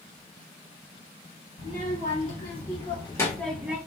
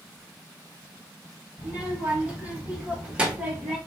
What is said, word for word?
No one can pick up the phone.